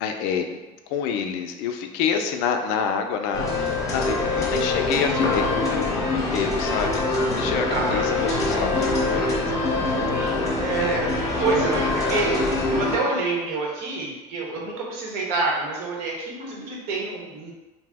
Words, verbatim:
Ah, eh, com eles, eu fiquei assim na na água, na na nem cheguei a ver o filme inteiro, sabe. Deixei a cabeça É, coisa porque eu até olhei o meu aqui, eu eu nunca precisei da água, mas eu olhei aqui, inclusive ele tem um um